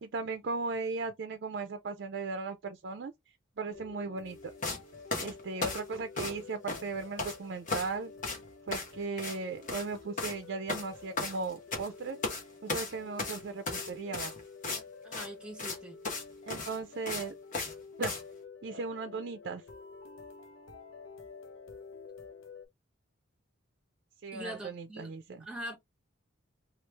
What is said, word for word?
y también como ella tiene como esa pasión de ayudar a las personas, parece muy bonito. Este, otra cosa que hice aparte de verme el documental fue que hoy me puse, ya días no hacía como postres, entonces que me gusta hacer repostería, ¿no? Ajá, ¿y qué hiciste? Entonces hice unas donitas. Sí, unas donitas hice. Ajá,